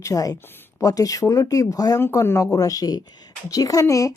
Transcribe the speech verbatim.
যায়। পথে ষোলোটি ভয়ঙ্কর নগর আসে, যেখানে